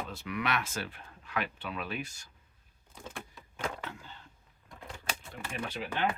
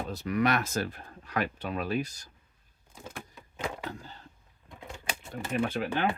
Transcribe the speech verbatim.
That was massive, hyped on release. Don't hear much of it now.